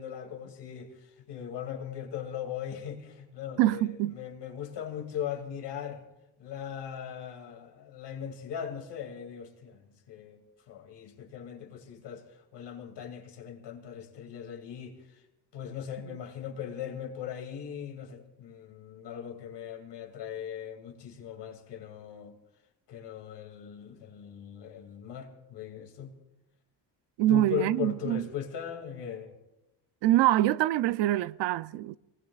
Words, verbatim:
como si igual me convierto en lobo y no, me, me gusta mucho admirar la, la inmensidad, no sé, de hostia, es que, y especialmente pues si estás o en la montaña que se ven tantas estrellas allí, pues no sé, me imagino perderme por ahí, no sé, mmm, algo que me, me atrae muchísimo más que no, que no el, el, el mar, ¿ves tú? Tú Muy por, por bien. tu respuesta, que... No, yo también prefiero el espacio.